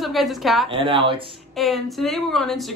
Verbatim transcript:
What's up guys, it's Kat and Alex, and today we're on Instagram